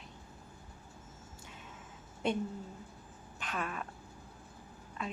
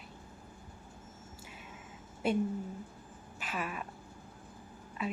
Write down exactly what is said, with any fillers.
เป็นพระ